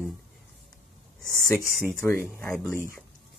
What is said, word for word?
sixty-three, I believe.